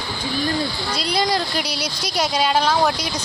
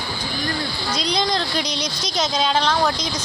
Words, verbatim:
ஜில்லுன்னு இருக்குடி. லிப்ஸ்டிக் கேட்குற இடம்லாம் ஒட்டிக்கிட்டு